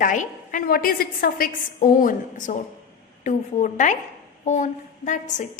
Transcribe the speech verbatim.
tie. And what is its suffix? On. So two four tie on. That's it.